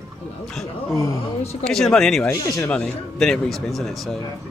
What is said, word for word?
Hello, hello. Gets you the money anyway. Gets you the money. Then it respins, doesn't it? So.